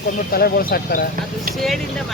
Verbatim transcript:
ತಲೆ ಬೋಳ್ಸಾಕ್ತಾರೆ ಅದು ಶೇಡಿಂದ